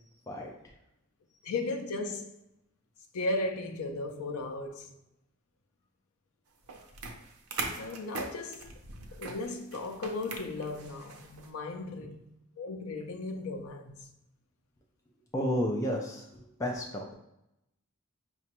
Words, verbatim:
Fight. They will just stare at each other for hours. And now just let's talk about love now. Mind, re- mind reading and romance. Oh, yes. Best stop.